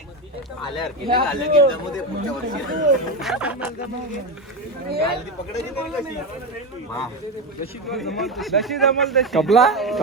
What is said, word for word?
कशी जमल तशी